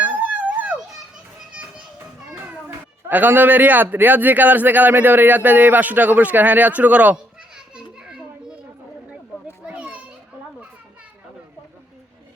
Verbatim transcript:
এখন ধরবে রিয়াদ। রিয়াদ যদি কালার সাথে কালার নিতে পারে রিয়াদ পেয়ে পাঁচশো টাকা পুরস্কার। হ্যাঁ রিয়াদ শুরু করো।